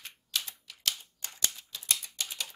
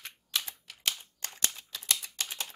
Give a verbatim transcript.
(no speech)